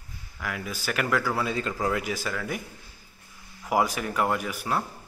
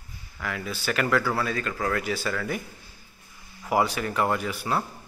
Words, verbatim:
And second bedroom అనేది ఇక్కడ provide చేశారండి. ఫాల్ సీలింగ్ కవర్ చేస్తున్నా.